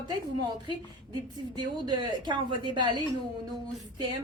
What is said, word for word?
Peut-être vous montrer des petites vidéos de quand on va déballer nos, nos items.